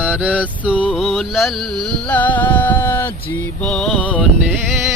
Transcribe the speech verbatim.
রাসূলুল্লাহ জীবনে